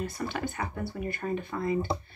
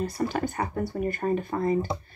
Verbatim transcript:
Sometimes happens when you're trying to find